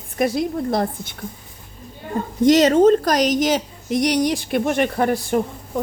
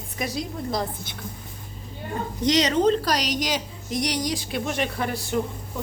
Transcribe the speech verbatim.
Скажіть, будь ласочка. Є рулька і є, і є ніжки. Боже, як хорошо.